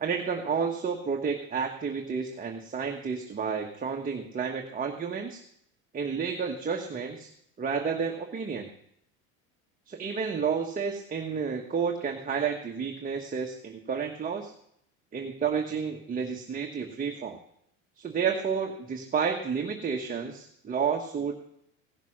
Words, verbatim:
And it can also protect activists and scientists by grounding climate arguments in legal judgments rather than opinion. So even losses in uh, court can highlight the weaknesses in current laws, encouraging legislative reform. So therefore, despite limitations, lawsuit